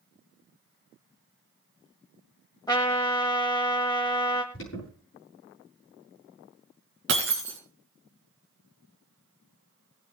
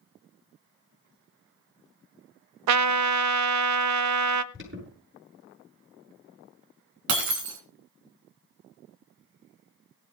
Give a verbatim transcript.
(no speech)